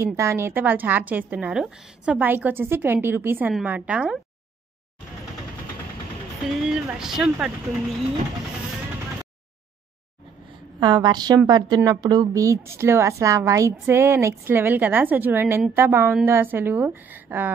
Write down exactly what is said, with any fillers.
ఇంత అని అయితే వాళ్ళు ఛార్జ్ చేస్తున్నారు. సో బైక్ వచ్చేసి ట్వంటీ రూపీస్ అనమాట. ఫుల్ వర్షం పడుతుంది. వర్షం పడుతున్నప్పుడు బీచ్లో అసలు ఆ వైబ్సే నెక్స్ట్ లెవెల్ కదా. సో చూడండి ఎంత బాగుందో అసలు.